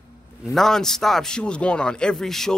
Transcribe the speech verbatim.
non-stop. She was going on every show